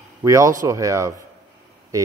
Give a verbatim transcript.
We also have